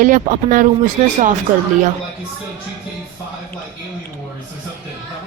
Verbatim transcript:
पहले अपना रूम उसने साफ कर लिया।